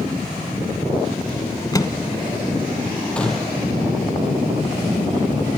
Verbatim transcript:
(no speech)